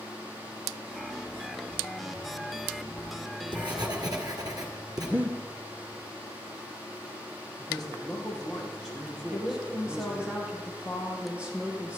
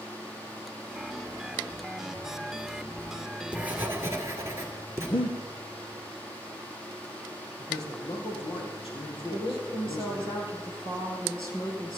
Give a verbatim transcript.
Because the love of life is reinforced. The lifting sounds out of the fog and smoke and